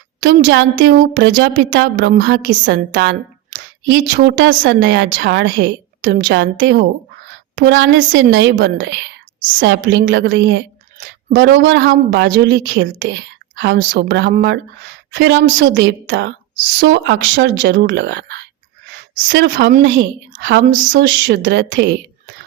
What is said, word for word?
तुम जानते हो प्रजापिता ब्रह्मा की संतान ये छोटा सा नया झाड़ है। तुम जानते हो पुराने से नए बन रहे हैं, सैपलिंग लग रही है। बरोबर हम बाजुली खेलते हैं। हम सो ब्राह्मण, फिर हम सो देवता, सो अक्षर जरूर लगाना है। सिर्फ हम नहीं, हम सो शूद्र थे